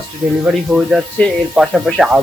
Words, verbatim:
Delivery হয়ে যাচ্ছে। এর পাশাপাশি